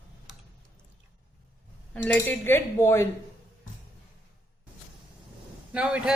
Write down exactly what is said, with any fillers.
and let it get boiled. Now it has